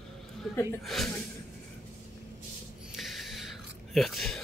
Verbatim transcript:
Evet.